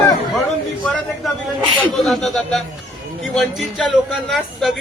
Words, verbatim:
म्हणून मी परत एकदा विनंती करतो जाता जाता की वंचितच्या लोकांना सगळी